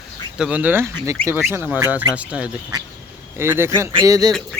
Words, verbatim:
তো বন্ধুরা দেখতে পাচ্ছেন আমার রাজহাঁসটা, এই দেখেন এই দেখেন এদের